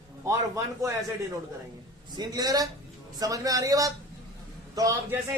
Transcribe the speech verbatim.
और वन को ऐसे डिनोट करेंगे। सीन क्लियर है, समझ में आ रही है बात? तो आप जैसे